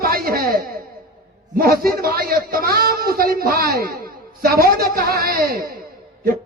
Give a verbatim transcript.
भाई है, मोहसिन भाई है, तमाम मुस्लिम भाई सबों ने कहा है कि